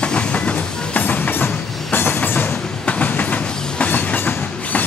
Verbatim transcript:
(no speech)